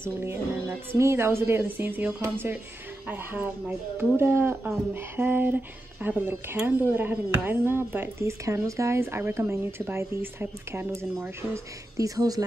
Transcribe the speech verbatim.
Zuli, and then that's me. That was the day of the C N C O concert. I have my Buddha um head. I have a little candle that I haven't lighted up, but these candles, guys, I recommend you to buy these type of candles in Marshalls. These hoes